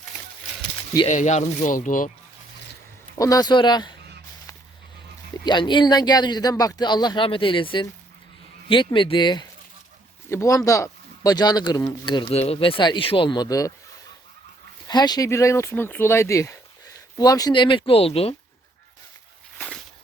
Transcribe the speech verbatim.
yardımcı oldu. Ondan sonra yani elinden geldiğince dedem baktı, Allah rahmet eylesin. Yetmedi. E, babam da bacağını kır, kırdı vesaire, iş olmadı. Her şey bir rayına oturmak kolay değil. Babam şimdi emekli oldu.